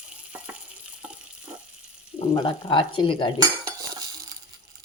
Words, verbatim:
നമ്മുടെ കാച്ചിൽ കടി